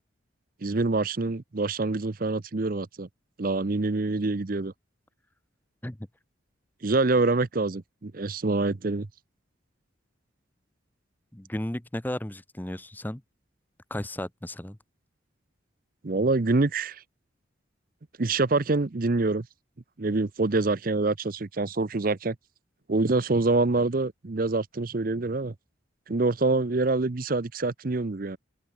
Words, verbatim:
İzmir Marşı'nın başlangıcını falan hatırlıyorum hatta. La mi mi mi mi diye gidiyordu. Güzel ya, öğrenmek lazım enstrüman aletlerini. Günlük ne kadar müzik dinliyorsun sen? Kaç saat mesela? Vallahi günlük iş yaparken dinliyorum. Ne bileyim kod yazarken ya da çalışırken, soru çözerken. O yüzden son zamanlarda biraz arttığını söyleyebilirim ama. Şimdi ortalama bir herhalde bir saat iki saat dinliyorumdur yani.